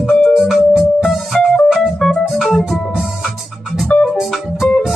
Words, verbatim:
(no speech)